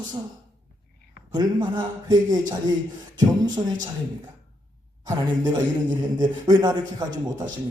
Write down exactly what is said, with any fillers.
얼마나 회개의 자리, 겸손의 자리입니까? 하나님, 내가 이런 일을 했는데 왜 나를 이렇게 가지 못하십니까?